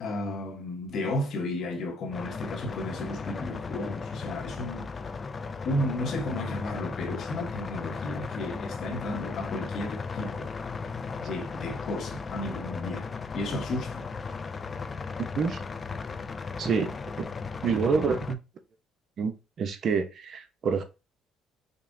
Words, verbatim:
am, de ocio, diría yo, como en este caso pueden ser los videojuegos. O sea, es un, un- no sé cómo llamarlo, pero es una tecnología que está entrando a cualquier tipo de, de cosa a nivel mundial. Y eso asusta. Ujú. Sí. Y luego, por ejemplo, es que, por ej-